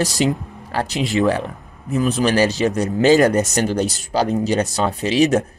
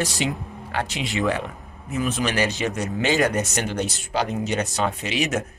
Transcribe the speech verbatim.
Assim, atingiu ela. Vimos uma energia vermelha descendo da espada em direção à ferida